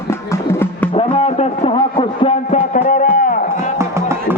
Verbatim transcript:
जबरदस्त हा कुस्त्यांचा करारा